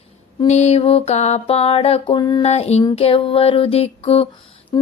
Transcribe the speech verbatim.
నీవు కాపాడకున్న ఇంకెవ్వరు దిక్కు